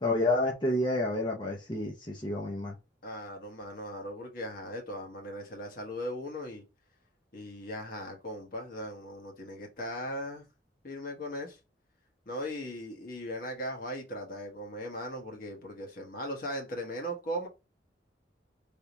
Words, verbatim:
Todavía dame este día de Gabela para ver si, si sigo muy mal. Aro, mano, aro, porque ajá, de todas maneras esa es la salud de uno y, y ajá, compa, o sea, uno, uno tiene que estar firme con eso. No, y, y ven acá, Juan, y trata de comer, mano, porque, porque eso es malo, o sea, entre menos coma,